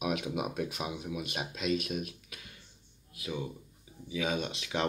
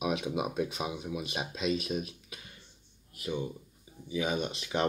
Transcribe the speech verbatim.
I'm not a big fan of them ones that paces. So yeah, that's Sky